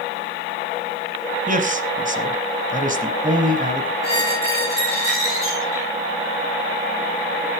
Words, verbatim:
Yes, he said, that is the only adequate.